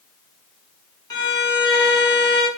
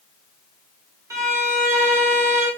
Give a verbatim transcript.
(no speech)